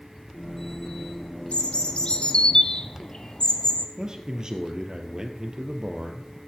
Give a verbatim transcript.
Once exhorted, I went into the barn,